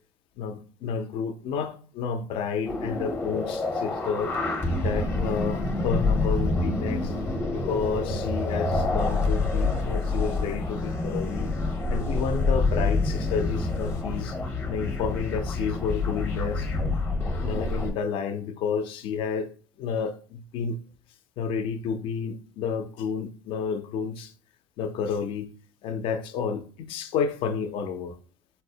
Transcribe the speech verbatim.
Now, now growth, not now bride and the groom's sister, that uh, her number will be next because she has gone to the, uh, she was ready to meet early. And even the bride's sister is uh, is uh, informing that she is going to be next uh, in the line because she had uh, been uh, ready to be the groom, the groom's the Karoli, and that's all. It's quite funny all over.